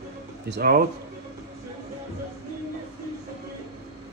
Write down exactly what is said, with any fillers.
Peace out.